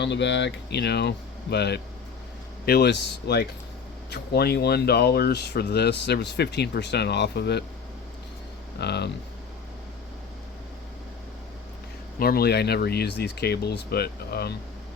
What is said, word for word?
on the back, you know, but it was like twenty-one dollars for this. There was fifteen percent off of it. Um, normally I never use these cables, but um,